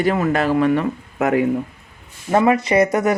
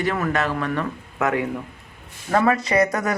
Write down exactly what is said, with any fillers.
ഉണ്ടാകുമെന്നും പറയുന്നു. നമ്മൾ ക്ഷേത്ര